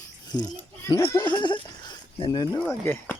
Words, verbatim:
Nanonood eh.